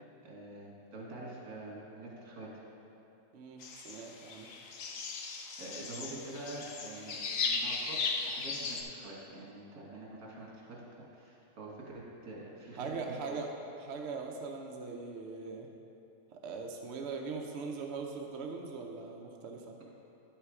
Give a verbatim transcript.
آه، لو انت عارف آه، نجاة الخواتم. امم سمعت عنه. آه، تجربة كده آه، ناقشت أحداث نجاة الخواتم. يعني أنت بما إنك ما تعرفش عن نجاة الخواتم، فهو فكرة آه، في حاجة خاتم كده. حاجة حاجة مثلا زي آه، اسمه ايه ده، جيم اوف ثرونز وهاوس اوف دراجونز، ولا مختلفة؟